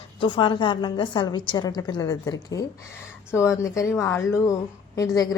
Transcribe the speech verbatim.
తుఫాన్ కారణంగా సెలవు ఇచ్చారండి పిల్లలిద్దరికి. సో అందుకని వాళ్ళు ఇంటి దగ్గర